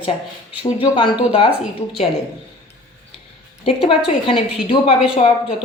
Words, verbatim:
আচ্ছা, Suryakanta Das YouTube channel দেখতে পাচ্ছ। এখানে ভিডিও পাবে সব, যত